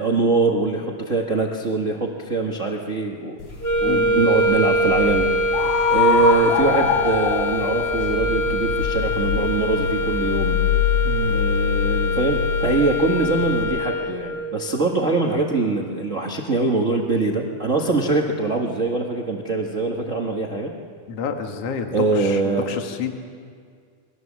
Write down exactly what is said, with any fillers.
انوار، واللي يحط فيها كلاكس، واللي يحط فيها مش عارف ايه، ونقعد نلعب في العجل. آه، في واحد آه، نعرفه راجل كبير في الشارع، كنا بنقعد نرازي فيه كل يوم. آه، فاهم؟ هي كل زمن وليه حاجته يعني. بس برضه حاجه من الحاجات اللي اللي وحشتني قوي موضوع البيلي ده. انا اصلا مش فاكر كنت بلعبه ازاي، ولا فاكر كان بيتلعب ازاي، ولا فاكر عنه اي حاجه. لا ازاي الدوكش آه، دوكش الصين